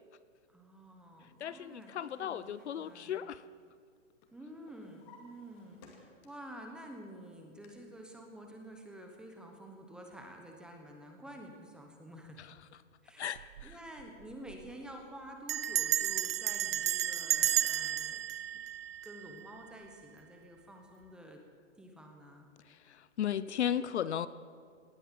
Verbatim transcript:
哦，但是你看不到，我就偷偷吃。嗯嗯，哇，那你的这个生活真的是非常丰富多彩啊，在家里面，难怪你不想出门。那你每天要花多久就在你这个呃跟龙猫在一起呢？在这个放松的地方呢？每天可能